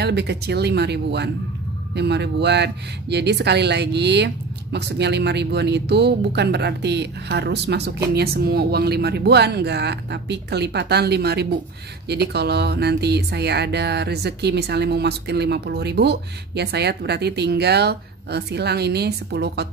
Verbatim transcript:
lebih kecil lima ribuan. lima ribuan. Jadi sekali lagi, maksudnya lima ribuan itu bukan berarti harus masukinnya semua uang lima ribuan, enggak, tapi kelipatan lima ribu. Jadi kalau nanti saya ada rezeki misalnya mau masukin lima puluh ribu, ya saya berarti tinggal uh, silang ini sepuluh kotak.